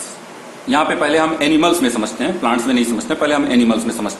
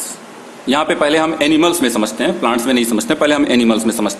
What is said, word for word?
यहाँ पे पहले हम एनिमल्स में समझते हैं, प्लांट्स में नहीं समझते, पहले हम एनिमल्स में समझते हैं।